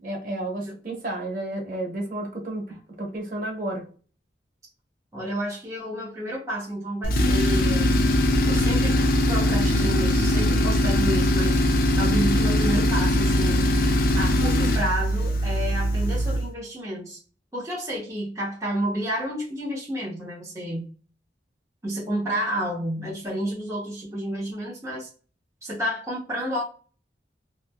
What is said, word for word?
É, é algo a se pensar. É, é desse modo que eu tô, tô pensando agora. Olha, eu acho que o meu primeiro passo, então, vai ser... Eu sempre procrastino isso, sempre postergo isso, mas talvez o meu primeiro passo, assim, a curto prazo, é aprender sobre investimentos. Porque eu sei que capital imobiliário é um tipo de investimento, né? Você, você comprar algo. É diferente dos outros tipos de investimentos, mas você está comprando algo